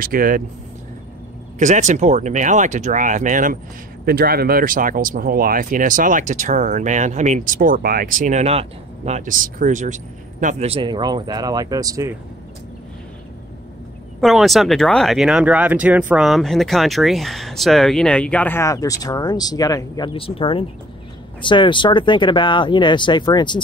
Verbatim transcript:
good, because that's important to me. I like to drive, man. I'm been driving motorcycles my whole life, you know, so I like to turn, man. I mean, sport bikes, you know, not not just cruisers. Not that there's anything wrong with that. I like those too. But I want something to drive, you know. I'm driving to and from in the country, so you know, you got to have, there's turns. You got to you got to do some turning. So started thinking about, you know, say for instance,